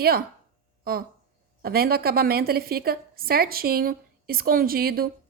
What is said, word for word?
Aqui, ó, ó, tá vendo? O acabamento, ele fica certinho, escondido